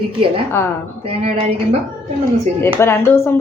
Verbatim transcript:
ഇപ്പൊ രണ്ടു ദിവസം